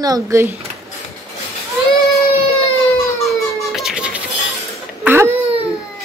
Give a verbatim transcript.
गई आप